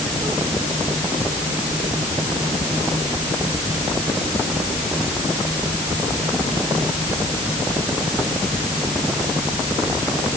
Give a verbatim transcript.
(no speech)